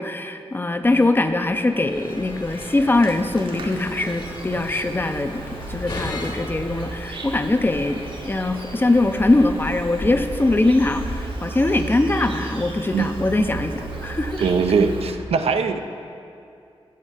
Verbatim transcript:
呃，但是我感觉还是给那个西方人送礼品卡是比较实在的，就是他就直接用了。我感觉给呃像这种传统的华人，我直接送个礼品卡，好像有点尴尬吧？我不知道，我再想一想。嗯，那还有。